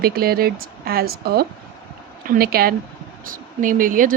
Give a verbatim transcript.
declare it as a, हमने can name ले लिया